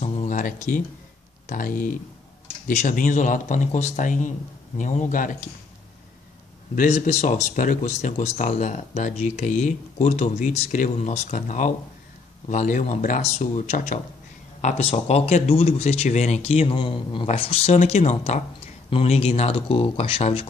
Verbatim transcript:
um lugar aqui, tá? E deixa bem isolado para não encostar em nenhum lugar aqui. Beleza, pessoal? Espero que vocês tenham gostado da, da dica aí. Curtam o vídeo, inscrevam no nosso canal. Valeu, um abraço, tchau, tchau. Ah, pessoal, qualquer dúvida que vocês tiverem aqui, não, não vai fuçando aqui não, tá? Não liguem nada com, com a chave de